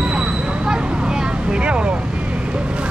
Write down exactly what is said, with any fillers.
毁掉了。